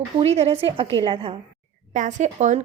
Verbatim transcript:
वो पूरी तरह से अकेला था। पैसे अर्न